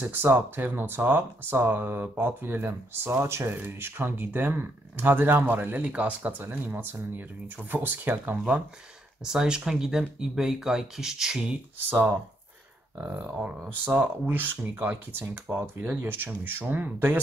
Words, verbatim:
Սա թևնոց է, սա պատվիրել եմ, սա չէ, ինչքան գիտեմ, հա դրա համար էլ էլի կասկածել են, իմացել են երևի ինչ-որ ոսկիական բան, սա ինչքան գիտեմ eBay կայքից չի, սա սա ուրիշ մի կայքից ենք պատվիրել, ես չեմ հիշում, դե